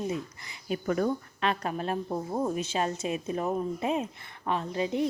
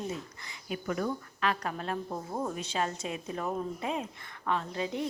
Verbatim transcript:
ఇప్పుడు ఆ కమలం పువ్వు విశాల్ చేతిలో ఉంటే ఆల్రెడీ